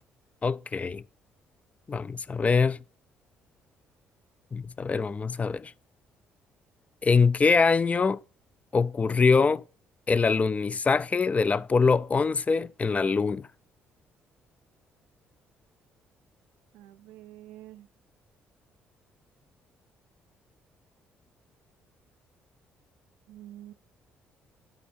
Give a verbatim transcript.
Ok, vamos a ver, vamos a ver, vamos a ver. ¿En qué año ocurrió el alunizaje del Apolo once en la Luna? A ver, mm,